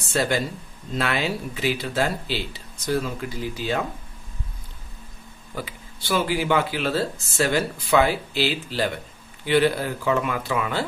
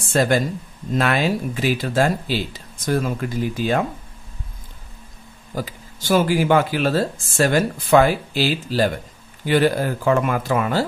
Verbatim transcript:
seven, nine greater than eight. So ഇത് നമുക്ക് delete ചെയ്യാം. Okay. So നമുക്ക് ഇനി ബാക്കിയുള്ളത് seven, five, eight, eleven. ഈ ഒരു കോളം മാത്രമാണ്.